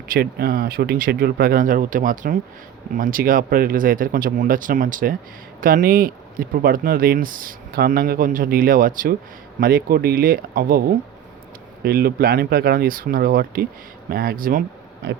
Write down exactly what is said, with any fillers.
Shed shooting schedule ప్రకారం జరిగితే మాత్రం మంచిగా అప్పుడే రిలీజ్ అవుతుంది. కొంచెం ఉండొచ్చిన మంచిదే, కానీ ఇప్పుడు పడుతున్న రెయిన్స్ కారణంగా కొంచెం డిలే అవ్వచ్చు. మరి ఎక్కువ డిలే అవ్వవు, వీళ్ళు ప్లానింగ్ ప్రకారం తీసుకున్నారు కాబట్టి మ్యాక్సిమం